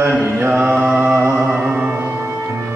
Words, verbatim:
Yeah.